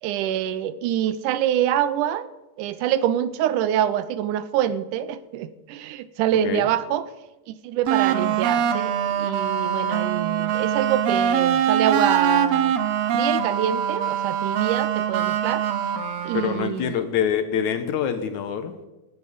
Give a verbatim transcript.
eh, y sale agua, eh, sale como un chorro de agua, así como una fuente, sale desde Ok. abajo y sirve para limpiarse. Y bueno, y es algo que sale agua fría y caliente, o sea, tibia, se puede mezclar. Pero no entiendo, Y ¿de, de dentro del inodoro?